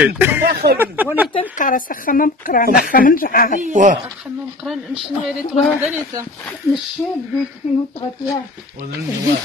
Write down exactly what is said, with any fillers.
وانا تنقرا سخمم قرا نخمم جعها واه خمم قرا نشنو غير تغدانيتا نشي بيت نوت غتيا